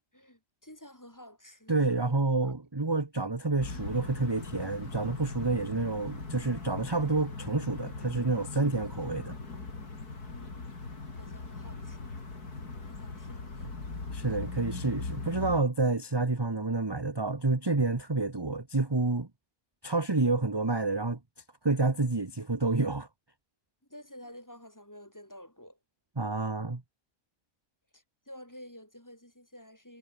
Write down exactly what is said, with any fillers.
听起来很好吃。对，然后如果长得特别熟的会特别甜，长得不熟的也是那种，就是长得差不多成熟的，它是那种酸甜口味的。而且很好吃，很好吃。是的，可以试一试。不知道在其他地方能不能买得到，就是这边特别多，几乎超市里也有很多卖的，然后各家自己也几乎都有。在其他地方好像没有见到过。啊。希望可以有机会去新西兰试一